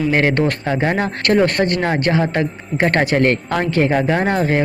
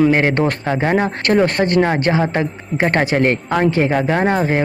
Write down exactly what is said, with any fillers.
मेरे दोस्त का गाना चलो सजना जहाँ तक गटा चले, आंखें का गाना।